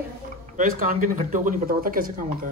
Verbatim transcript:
इस काम के इकट्ठों को नहीं पता होता कैसे काम होता है।